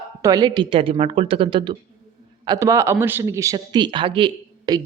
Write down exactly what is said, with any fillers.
toilet ಇತ್ಯಾದಿ ಮಾಡ್ಕೊಳ್ತಕ್ಕಂಥದ್ದು, ಅಥವಾ ಆ ಮನುಷ್ಯನಿಗೆ ಶಕ್ತಿ ಹಾಗೆ